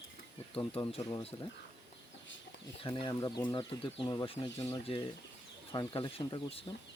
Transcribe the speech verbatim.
প্রত্যন্ত অঞ্চল বলা চলে। এখানে আমরা বন্যার্থদের পুনর্বাসনের জন্য যে ফান্ড কালেকশনটা করছিলাম